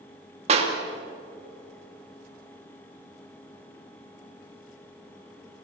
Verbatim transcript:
(no speech)